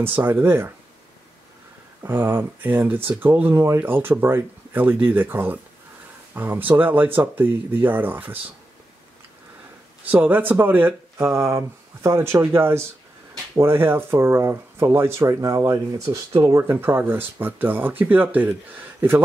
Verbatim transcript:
inside of there. Um, and it's a golden white, ultra bright L E D, they call it. Um, so that lights up the, the yard office. So that's about it. Um, I thought I'd show you guys what I have for, uh, for lights right now, lighting. It's a, still a work in progress, but uh, I'll keep you updated. If you